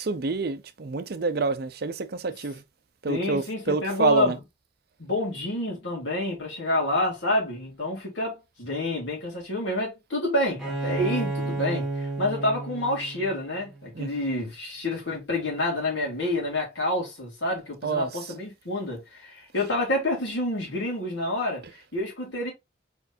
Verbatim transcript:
subir, tipo, muitos degraus, né? Chega a ser cansativo, pelo sim, que, eu, sim, pelo que fala, né? Bondinho também pra chegar lá, sabe? Então fica bem, bem cansativo mesmo. Mas tudo bem, até aí tudo bem. Mas eu tava com um mau cheiro, né? Aquele cheiro ficou impregnado na minha meia, na minha calça, sabe? Que eu pus uma poça bem funda. Eu tava até perto de uns gringos na hora e eu escutei ele